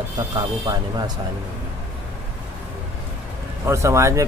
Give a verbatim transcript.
का काबू पाने में आसानी होगी और समाज में